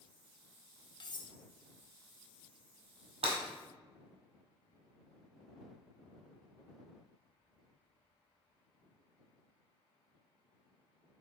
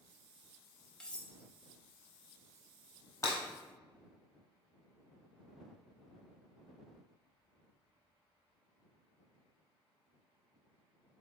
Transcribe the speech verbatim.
(no speech)